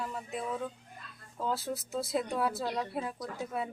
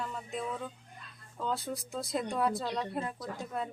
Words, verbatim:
আমার দেওরও অসুস্থ, সে তো আর চলাফেরা করতে পারবে